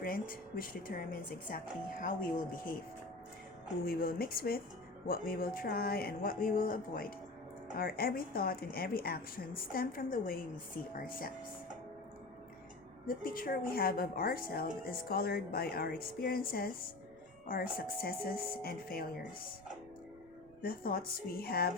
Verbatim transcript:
Print, which determines exactly how we will behave, who we will mix with, what we will try, and what we will avoid. Our every thought and every action stem from the way we see ourselves. The picture we have of ourselves is colored by our experiences, our successes and failures. The thoughts we have